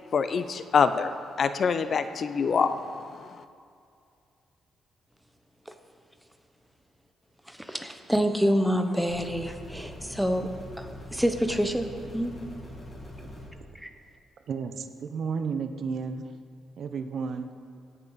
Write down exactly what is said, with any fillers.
for each other. I turn it back to you all. Thank you, my baddie. So, Sis Patricia? Mm-hmm. Yes, good morning again, everyone.